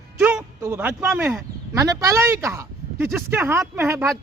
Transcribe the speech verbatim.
क्यों? तो वो भाजपा में है। मैंने पहले ही कहा कि जिसके हाथ में है भाजपा